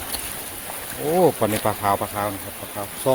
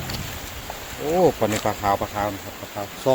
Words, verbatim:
โอ้ปลาในปลาขาวปลาขาวนะครับปลาขาว